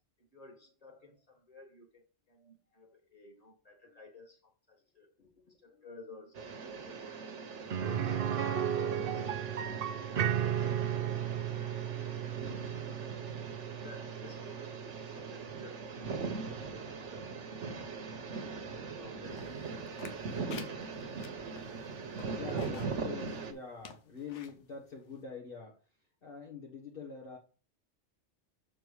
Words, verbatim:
If you are stuck in somewhere, you can can have a you know better guidance from such uh, instructors or such guidance from teachers. That this will make you better journey and better uh, progress in your life. Yeah, so yeah, really, that's a good idea. Uh, in the digital era,